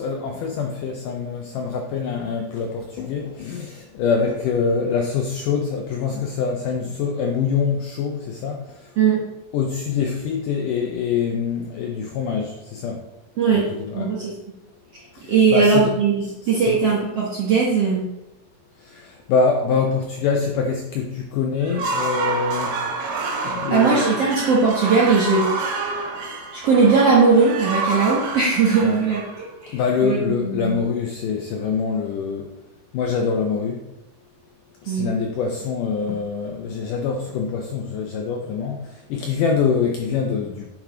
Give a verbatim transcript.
En fait, ça me, fait, ça me, ça me rappelle un, un plat portugais euh, avec euh, la sauce chaude. Je pense que ça, ça a une sauce, un bouillon chaud, c'est ça, mm. au-dessus des frites et, et, et, et du fromage, c'est ça. Oui, ouais. Et bah, alors, les spécialités un peu portugaises bah, bah, au Portugal, je sais pas qu'est-ce que tu connais. Euh... Ah, moi, j'étais un petit peu au Portugal et je, je connais bien la morue, le bacalhau. Bah, le, le, la morue, c'est vraiment le... Moi, j'adore la morue. C'est mmh. l'un des poissons... Euh, j'adore ce comme poisson, j'adore vraiment. Et qui vient, de, qui vient de, du